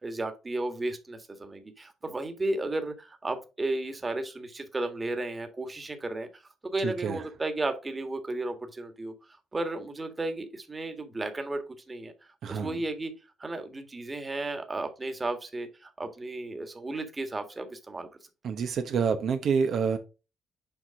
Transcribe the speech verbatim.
जागती है वो वेस्टनेस है समय की। पर वहीं पे अगर आप ए, ये सारे सुनिश्चित कदम ले रहे हैं, कोशिशें कर रहे हैं, तो कहीं न ठीक कहीं है। हो सकता है कि आपके लिए वो करियर अपॉर्च्युनिटी हो। पर मुझे लगता है कि इसमें जो ब्लैक एंड व्हाइट कुछ नहीं है, बस हाँ, वही है कि है ना, जो चीज़ें हैं अ, अपने हिसाब से, अपनी सहूलियत के हिसाब से आप इस्तेमाल कर सकते हैं। जी सच कहा आपने कि अ